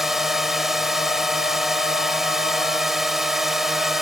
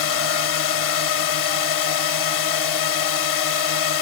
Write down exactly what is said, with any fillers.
(no speech)